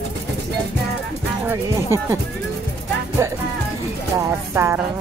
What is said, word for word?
Dasar.